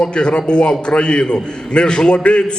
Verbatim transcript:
Поки грабував країну, не жлобіть